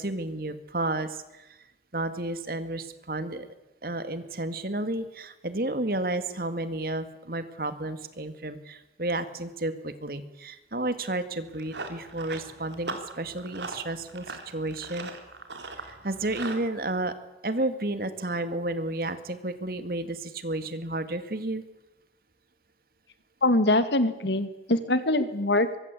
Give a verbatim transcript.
assuming you pause, notice, and respond uh, intentionally. I didn't realize how many of my problems came from reacting too quickly. Now I try to breathe before responding, especially in stressful situations. Has there even uh, ever been a time when reacting quickly made the situation harder for you? Oh, definitely, especially at work.